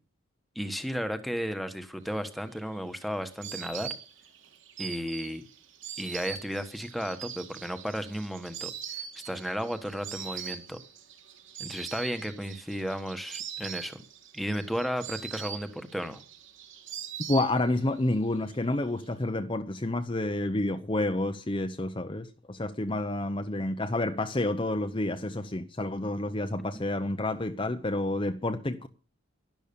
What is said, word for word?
Y sí, la verdad que las disfruté bastante, ¿no? Me gustaba bastante nadar y, y hay actividad física a tope porque no paras ni un momento. Estás en el agua todo el rato en movimiento. Entonces está bien que coincidamos en eso. Y dime, ¿tú ahora practicas algún deporte o no? Buah, ahora mismo ninguno, es que no me gusta hacer deporte, soy más de videojuegos y eso, ¿sabes? O sea, estoy más, más bien en casa. A ver, paseo todos los días, eso sí, salgo todos los días a pasear un rato y tal, pero deporte